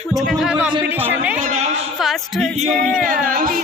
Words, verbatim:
ফুচকা খাওয়া কম্পিটিশনে ফার্স্ট হয়েছে